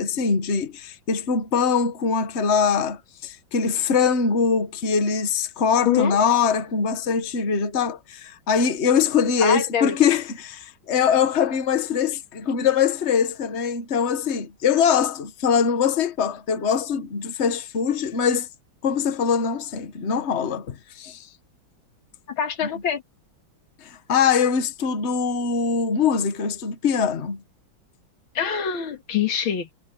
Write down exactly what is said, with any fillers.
assim, de, de tipo um pão com aquela, aquele frango que eles cortam Uhum. na hora, com bastante vegetal. Aí eu escolhi Ai, esse deve. porque é, é o caminho mais fresco, comida mais fresca, né? Então, assim, eu gosto, falando, não vou ser hipócrita, eu gosto do fast food, mas como você falou, não sempre, não rola. Você tá achando o quê? Ah, eu estudo música, eu estudo piano. Que chique.